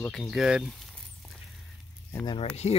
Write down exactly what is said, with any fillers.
looking good. And then right here